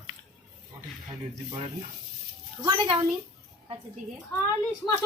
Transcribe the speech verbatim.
ওখানে যাওনি কাছের দিকে খালি